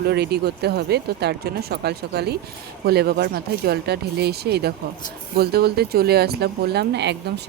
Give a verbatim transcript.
Ready করতে হবে। তো তার জন্য সকাল সকালই ভোলে বাবার মাথায় জলটা ঢেলে এসে এই দেখো বলতে বলতে চলে আসলাম, বললাম না একদম